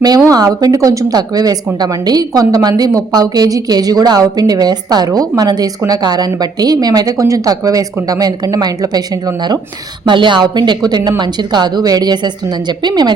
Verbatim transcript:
మేము ఆవపిండి కొంచెం తక్కువే వేసుకుంటామండి. కొంతమంది ముప్పావు కేజీ కేజీ కూడా ఆవపిండి వేస్తారు మనం తీసుకున్న కారాన్ని బట్టి. మేమైతే కొంచెం తక్కువే వేసుకుంటాము, ఎందుకంటే మా ఇంట్లో పేషెంట్లు ఉన్నారు. మళ్ళీ ఆవపిండి ఎక్కువ తినడం మంచిది కాదు, వేడి చేసేస్తుందని చెప్పి మేమైతే